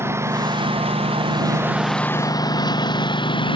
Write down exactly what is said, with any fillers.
(no speech)